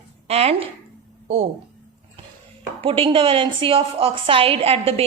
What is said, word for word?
and O. Putting the valency of oxide at the base